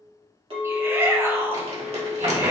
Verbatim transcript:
Yeah!